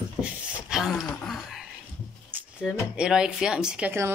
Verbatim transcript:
ها زعما ايه رايك فيها؟ امسكها كده